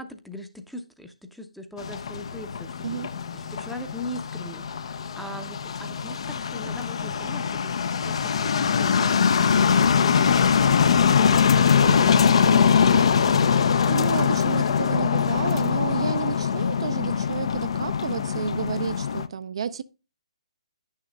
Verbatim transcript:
Ты говоришь, ты чувствуешь, ты чувствуешь, полагаешь свою интуицию, что человек не искренний. А вот, а вот может так, что иногда можно понять, что но я не начинаю тоже до человека докапываться и говорить, что там я тебе